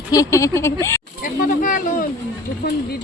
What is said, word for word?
এশ টকা লল দুখন দি